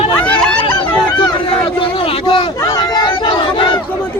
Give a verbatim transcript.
মুখ্যমন্ত্রী